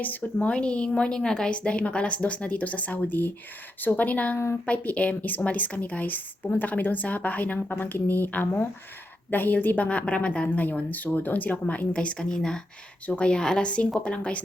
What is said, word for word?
Guys, good morning. Morning nga guys dahil mag-alas dos na dito sa Saudi. So kaninang five p m is umalis kami guys. Pumunta kami doon sa bahay ng pamangkin ni Amo dahil di ba nga Ramadan ngayon. So doon sila kumain guys kanina. So kaya alas singko pa lang guys